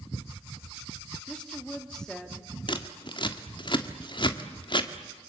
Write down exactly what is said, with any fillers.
Mister Woods said.